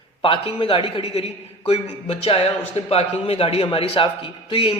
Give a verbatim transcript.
parking में गाड़ी खड़ी करी, कोई बच्चा आया, उसने पार्किंग में गाड़ी हमारी साफ़ की, तो ये